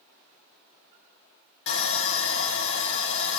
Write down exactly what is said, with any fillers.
(no speech)